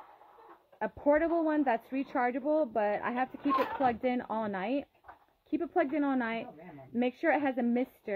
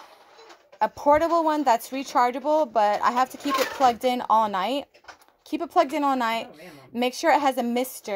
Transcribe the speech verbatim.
a portable one that's rechargeable, but I have to keep it plugged in all night. Keep it plugged in all night. Make sure it has a mister.